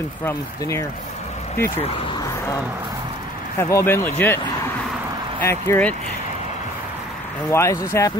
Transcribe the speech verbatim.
from the near future um, have all been legit, accurate, and why is this happening?